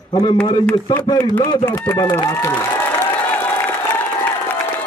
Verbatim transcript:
हमें मारे ये सब लादास्त बना रखा।